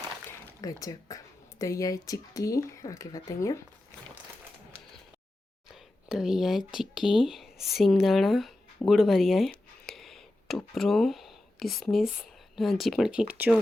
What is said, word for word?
गजक. तर ही चिक्की aquí va tenía. तर ही आहे चिक्की, सिंगदाणा गुळवारी आहे, टोपरो, किसमिस, હજી પણ કંઈક ચો